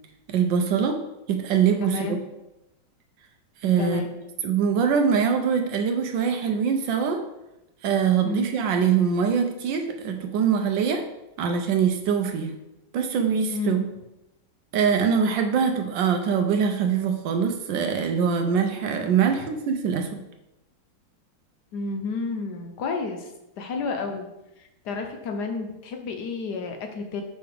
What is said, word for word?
البصلة يتقلبوا سوا. تمام. آه، تمام. مجرد ما ياخدوا يتقلبوا شوية حلوين سوا، آه، هتضيفي مم. عليهم مية كتير تكون مغلية علشان يستووا فيها، بس ويستووا. مم. آه، انا بحبها تبقى توابلها خفيفة خالص، آه، اللي هو ملح ملح وفلفل اسود. مهم. كويس، ده حلو قوي. تعرفي كمان بتحبي ايه اكل تاني